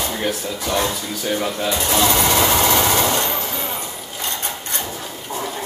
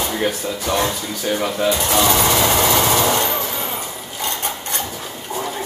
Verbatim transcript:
I guess that's all I was going to say about that. Um,